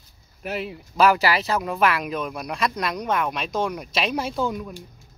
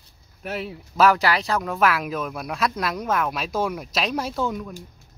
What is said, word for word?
Đây, bao trái xong nó vàng rồi mà nó hắt nắng vào mái tôn, cháy mái tôn luôn.